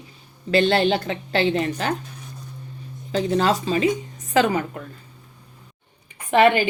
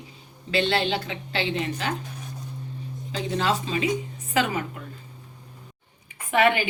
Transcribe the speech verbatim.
ಬೆಲ್ಲ ಎಲ್ಲ ಕರೆಕ್ಟಾಗಿದೆ ಅಂತ. ಇವಾಗ ಇದನ್ನು ಆಫ್ ಮಾಡಿ ಸರ್ವ್ ಮಾಡ್ಕೊಳ್ಳೋಣ. ಸಾರು ರೆಡಿ.